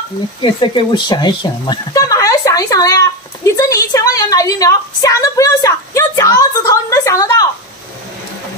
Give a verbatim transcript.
你别再给我想一想嘛。干嘛要想一想了呀？你挣你一千万元买鱼苗，想都不用想，用脚趾头你都想得到。